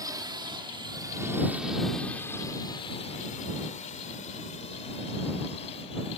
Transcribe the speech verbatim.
(no speech)